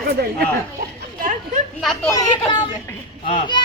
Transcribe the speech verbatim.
natuloy ka.